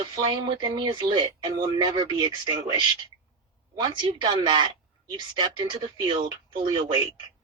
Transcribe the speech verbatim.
The flame within me is lit and will never be extinguished. Once you've done that, you've stepped into the field fully awake.